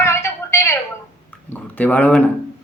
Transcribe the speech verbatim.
আমি তো ঘুরতেই বেরোবো না। ঘুরতে বার হবে না?